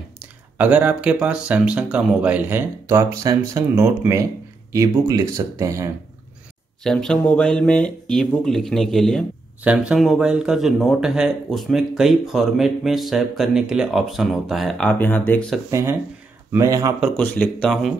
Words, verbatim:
अगर आपके पास सैमसंग का मोबाइल है तो आप सैमसंग नोट में ई बुक लिख सकते हैं। सैमसंग मोबाइल में ई बुक लिखने के लिए सैमसंग मोबाइल का जो नोट है उसमें कई फॉर्मेट में सेव करने के लिए ऑप्शन होता है। आप यहाँ देख सकते हैं, मैं यहाँ पर कुछ लिखता हूँ